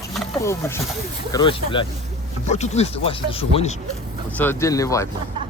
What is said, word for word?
Короче, блядь. Ебать, тут листи, Вася, ти що, гониш? Це отдельний вайп, man.